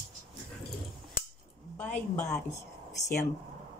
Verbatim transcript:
Бай-бай всем!